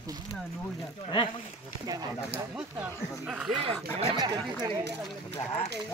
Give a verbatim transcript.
cũng nuôi